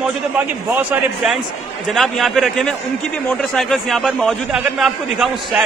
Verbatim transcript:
मौजूद है। बाकी बहुत सारे ब्रांड्स जनाब यहाँ पे रखे हुए, उनकी भी मोटरसाइकिल्स यहाँ पर मौजूद है। अगर मैं आपको दिखाऊं